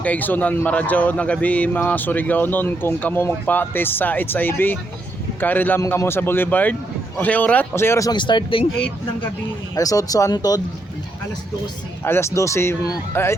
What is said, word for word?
kaigsunan maradyo ng gabi mga Surigao nun kung kamo magpa-test sa H I V kari lang kamo sa Boulevard o sa oras o sa oras mag-starting eight ng gabi alas eight hantod alas twelve alas twelve ay,